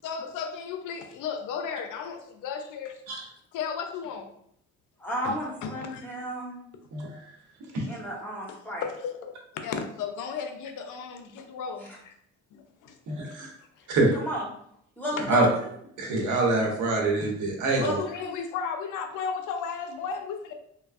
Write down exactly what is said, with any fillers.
So, so can you please look? Go there. I want some gushers. Tell what you want. I want Slim Jim and the um Sprite. Yeah. So go ahead and get the um get the roll. Come on. You want to? Y'all laugh Friday this day. I ain't. Well, we fried. We not playing with your ass, boy. We finna